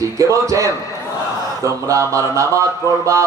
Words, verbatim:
কে বলছেন? তোমরা আমার নামাজ পড়বা।